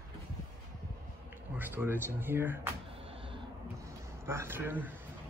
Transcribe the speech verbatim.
More storage in here. Bathroom.